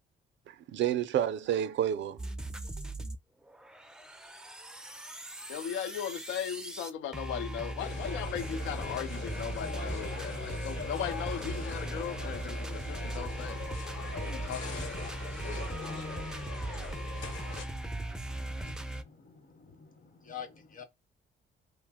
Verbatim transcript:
Jada tried to save Quavo. Hell yeah, you on the stage? What you talking about? Nobody knows. Why, why y'all make these kind of arguments? Nobody knows. Like, nobody knows you got a girlfriend. Just don't say. What are you talking about? Yeah, yeah.